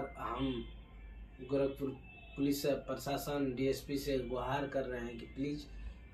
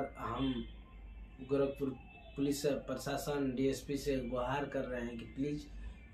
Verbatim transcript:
हम गोरखपुर पुलिस प्रशासन डीएसपी से गुहार कर रहे हैं कि प्लीज़